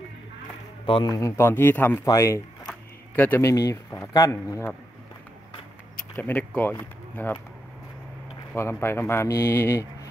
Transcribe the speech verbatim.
ตอนตอนที่ทำไฟก็จะไม่มีฝากั้นนะครับจะไม่ได้ก่ออิฐนะครับพอทำไปทำมามี